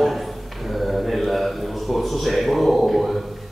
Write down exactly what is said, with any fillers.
eh, nel, nello scorso secolo